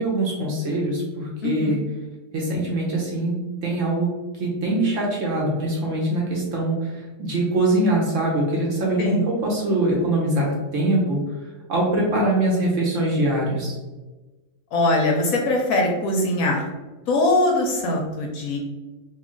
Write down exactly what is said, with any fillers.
Tem alguns conselhos, porque Uhum. recentemente, assim, tem algo que tem me chateado, principalmente na questão de cozinhar, sabe. Eu queria saber como que Sei. eu posso economizar tempo ao preparar minhas refeições diárias. Olha, você prefere cozinhar todo santo dia